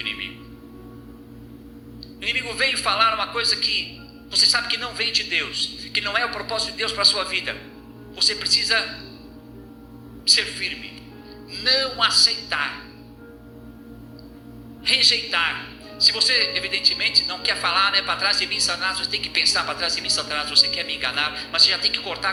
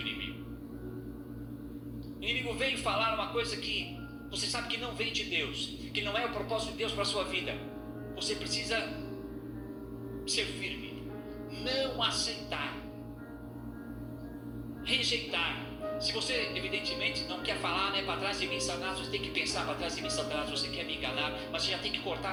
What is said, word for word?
inimigo. O inimigo vem falar uma coisa que você sabe que não vem de Deus, que não é o propósito de Deus para a sua vida. Você precisa ser firme, não aceitar, rejeitar. Se você evidentemente não quer falar, né, para trás de mim, Satanás, você tem que pensar, para trás de mim, Satanás, você quer me enganar, mas você já tem que cortar